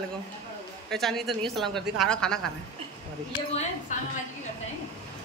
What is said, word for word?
पहचानी तो नहीं, सलाम करती, खाना खाना खाना है। ये वो है सामा माजी करते हैं।